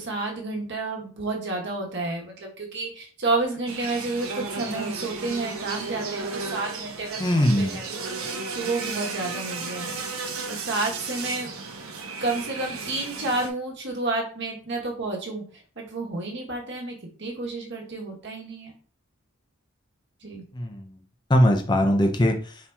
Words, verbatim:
सात घंटा बहुत ज़्यादा होता है, मतलब क्योंकि चौबीस घंटे में से कुछ समय हम सोते हैं, काम जाते हैं, तो सात घंटे का सोते हैं, तो वो बहुत ज़्यादा हो गया है। तो सात से मैं कम से कम तीन चार हूँ शुरुआत में, इतने तो पहुँचूँ, बट वो हो ही नहीं पाता है, मैं कितनी कोशिश करती हूँ, होता ही नहीं है। जी। हुँ, समझ पा रहा हूँ। देखिए,